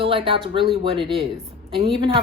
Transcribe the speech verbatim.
feel like that's really what it is. And you even have